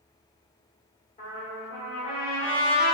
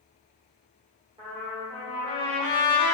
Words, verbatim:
(no speech)